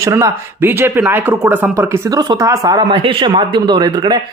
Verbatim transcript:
BJP ನಾಯಕರು ಕೂಡ ಸಂಪರ್ಕಿಸಿದ್ರು. ಸ್ವತಃ ಸಾರಾ ಮಹೇಶ್ ಮಾಧ್ಯಮದವರ ಎದುರುಗಡೆ